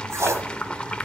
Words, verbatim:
(no speech)